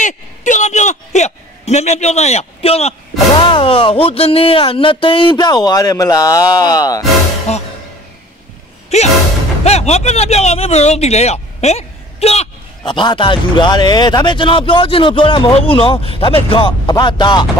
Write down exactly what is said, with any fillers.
ပြောတော့ပြောတော့ဟေ့မြန်မြန်ပြောစမ်းရပြောစမ်းဟာဟိုတနေ့ကနှစ်သိန်းပြောက်သွားတယ်မလားဟာဟေ့ဟဲ့ငါပတ်စံပြောက်သွားမင်းဘယ်လိုလုပ်တည်လဲရဟင်ပြောအဖသားယူထားတယ်ဒါပေမဲ့ကျွန်တော်ပြောချင်လို့ပြောတာမဟုတ်ဘူးနော်ဒါပေမဲ့ကအဖသား